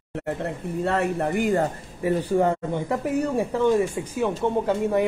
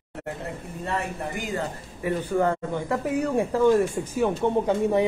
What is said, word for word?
la tranquilidad y la vida de los ciudadanos. Está pedido un estado de excepción como camino a